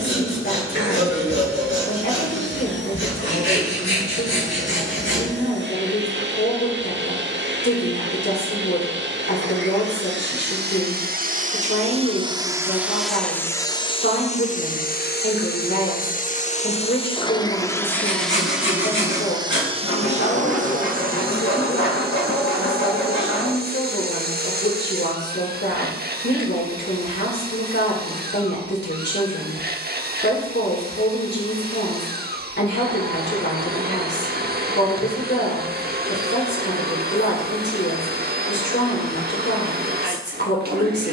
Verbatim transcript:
Since that time, whenever you feel a little tired, you know that it is the old Pepper digging at the dusty wood, as the Lord said she should do, betraying you to take our value, find woodland, and green rails, and bridge through night to see him to the floor, and the always walk and instead of the shining silver ones of which you are so proud. Midway between the house and the garden, they met the three children, both boys holding Jean's hands and helping her to run to the house, while the little girl, her face covered with blood and tears, was trying not to cry, caught glimpses